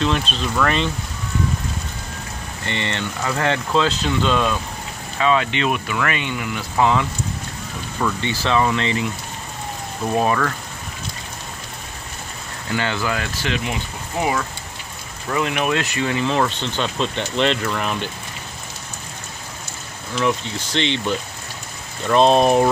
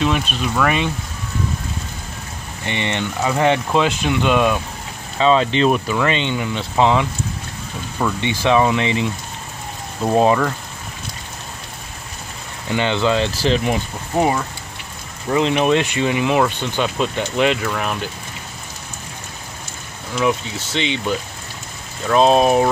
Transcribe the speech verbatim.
two inches of rain, and I've had questions of how I deal with the rain in this pond for desalinating the water. And as I had said once before, really no issue anymore since I put that ledge around it. I don't know if you can see, but they're all